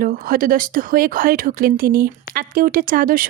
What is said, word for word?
হতদস্ত হয়ে ঘরে ঢুকলেন তিনি। আটকে উঠে চাদর